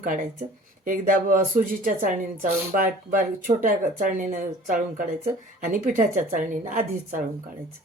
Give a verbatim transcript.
काढायचं. एकदा सुजीच्या चाळणीने चाळून बारीक बारीक छोट्या चाळणीनं चाळून काढायचं आणि पिठाच्या चाळणीनं आधीच चाळून काढायचं.